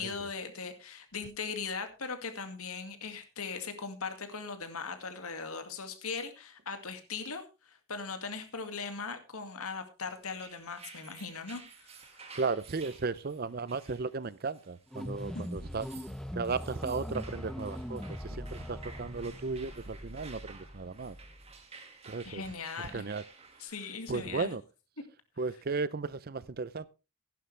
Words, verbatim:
de, de, de integridad, pero que también este, se comparte con los demás a tu alrededor. Sos fiel a tu estilo, pero no tenés problema con adaptarte a los demás, me imagino, ¿no? Claro, sí, es eso. Además es lo que me encanta. Cuando, cuando estás, te adaptas a otro, aprendes nuevas cosas. Si siempre estás tocando lo tuyo, pues al final no aprendes nada más. Entonces, genial. Es, es genial. Sí, pues genial. Bueno, pues qué conversación más interesante.